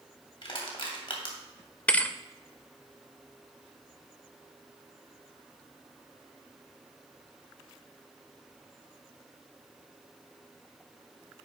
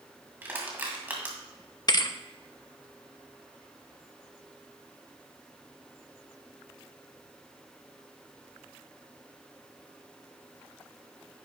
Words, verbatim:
(no speech)